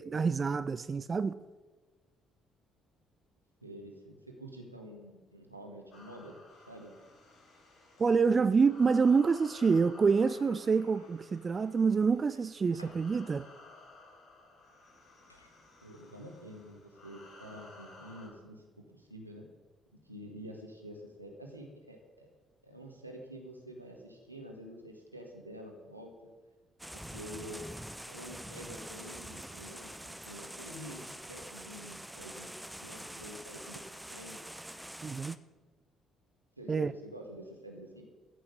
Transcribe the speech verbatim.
dar risada, assim, sabe? Sei, sei. Você curte então um How I Met Your Mother, sabe? Olha, eu já vi, mas eu nunca assisti. Eu conheço, eu sei qual, o que se trata, mas eu nunca assisti, você acredita? Pô, vale a pena você parar um tempinho, assim, se for possível, né? De ir assistir essa série. Assim, é, é é uma série que você vai assistindo, às vezes você esquece dela, volta, porque tem umas cenas bem, é, curiosas, assim, bem, bem interessantes. Uhum. Você, É, você gosta dessas séries assim?